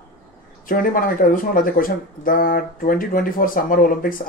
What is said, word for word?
చూడండి మనం ఇక్కడ చూసుకున్నట్లయితే question the twenty twenty four summer Olympics